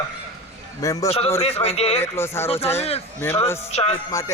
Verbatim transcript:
મેમ્બર્સનો response એટલો સારો છે. મેમ્બરશિપ માટે